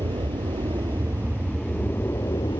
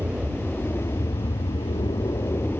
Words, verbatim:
(no speech)